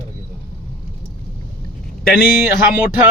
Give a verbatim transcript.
त्यांनी हा मोठा